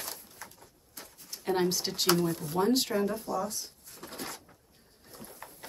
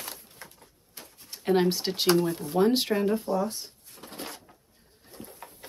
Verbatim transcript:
And I'm stitching with one strand of floss